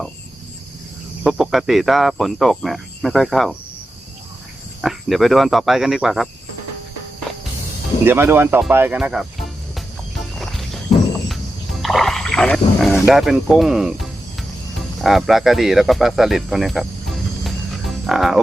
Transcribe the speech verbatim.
เพราะปกติถ้าฝนตกเนี่ยไม่ค่อยเข้าอ่ะเดี๋ยวไปดูอันต่อไปกันดีกว่าครับเดี๋ยวมาดูอันต่อไปกันนะครับอันนี้ได้เป็นกุ้งอ่าปลากระดีแล้วก็ปลาสลิดตัวนี้ครับอ่าโอ